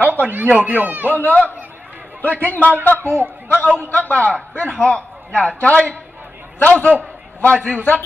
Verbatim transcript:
Cháu còn nhiều điều bỡ ngỡ. Tôi kính mong các cụ, các ông, các bà bên họ, nhà trai giáo dục và dìu dắt